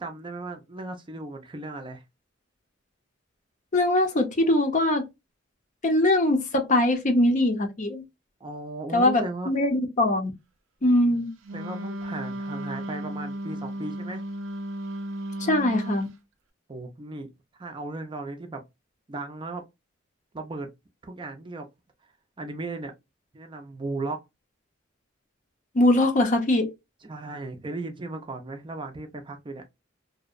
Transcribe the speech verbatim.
จำได้ไหมว่าเรื่องล่าสุดที่ดูมันคือเรื่องอะไรเรื่องล่าสุดที่ดูก็เป็นเรื่อง Spy Family ค่ะพี่อ๋อโอ้แต่ว่าแบบแสดงว่าไม่ได้ดูต่ออืมแสดงว่าเพิ่งผ่านห่างหายไปประมาณปีสองปีใช่ไหมใช่ค่ะโอ้นี่ถ้าเอาเรื่องตอนนี้ที่แบบดังแล้วแบบระเบิดทุกอย่างที่แบบอนิเมะเนี่ยแนะนำบูล็อกมูล็อกเหรอคะพี่ใช่เคยได้ยินชื่อมาก่อนไหมระหว่างที่ไปพักอยู่เนี่ย